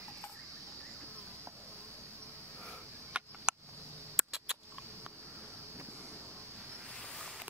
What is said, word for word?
(no speech)